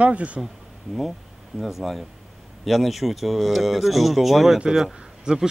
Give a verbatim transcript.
Так чи що? Ну, не знаю. Я не чув цього спілкування. Я запишу.